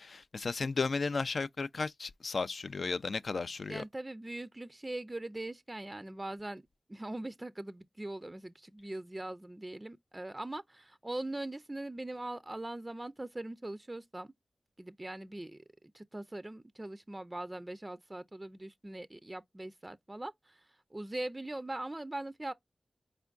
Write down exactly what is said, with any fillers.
Mesela senin dövmelerin aşağı yukarı kaç saat sürüyor ya da ne kadar sürüyor? Yani tabii büyüklük şeye göre değişken, yani bazen on beş dakikada bittiği oluyor. Mesela küçük bir yazı yazdım diyelim. Ee, ama onun öncesinde de benim al- alan zaman tasarım çalışıyorsam gidip yani bir ç- tasarım çalışma bazen beş altı saat olabilir, üstüne yap beş saat falan uzayabiliyor. Ben ama ben de fiyat